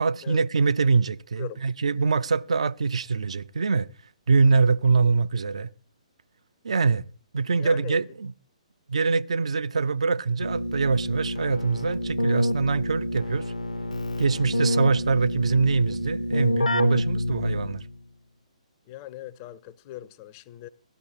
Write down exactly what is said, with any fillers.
At yine Evet, kıymete binecekti. biliyorum. Belki bu maksatla at yetiştirilecekti, değil mi? Düğünlerde kullanılmak üzere. Yani bütün tabii Yani ge- geleneklerimizi de bir tarafa bırakınca at da yavaş yavaş hayatımızdan çekiliyor. Aslında nankörlük yapıyoruz. Geçmişte savaşlardaki bizim neyimizdi? En büyük yoldaşımızdı bu hayvanlar. yani evet abi, katılıyorum sana. Şimdi